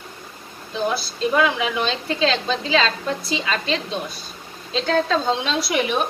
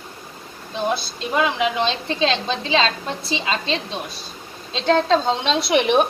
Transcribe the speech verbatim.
দশ। এবার আমরা নয়ের থেকে একবার দিলে আট পাচ্ছি, আটের দশ। এটা একটা ভগ্নাংশ এলো,